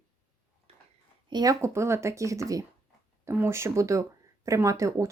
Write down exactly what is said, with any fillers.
І я купила таких дві, тому що буду приймати участь